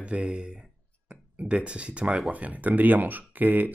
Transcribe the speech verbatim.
de, de este sistema de ecuaciones. Tendríamos que